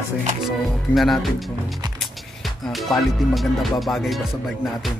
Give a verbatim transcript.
So, tingnan natin kung uh, quality maganda ba, bagay ba sa bike natin.